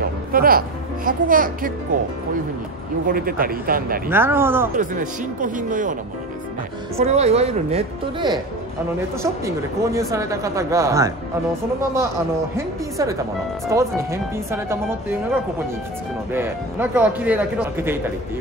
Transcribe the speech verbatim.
ただ箱が結構こういうふうに汚れてたり傷んだり。なるほど。そうですね、新古品のようなものですね。これはいわゆるネットであのネットショッピングで購入された方が、はい、あのそのままあの返品されたもの、使わずに返品されたものっていうのがここに行き着くので、中は綺麗だけど開けていたりっていう